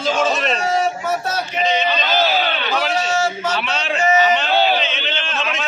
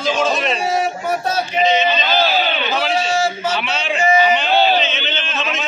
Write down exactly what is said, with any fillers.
আমার আমার